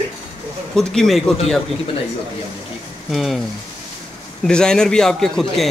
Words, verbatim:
खुद की मेक होती है आपकी, बनाई होती है। हम्म डिज़ाइनर भी आपके खुद के हैं।